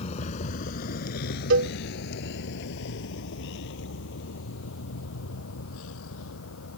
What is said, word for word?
(no speech)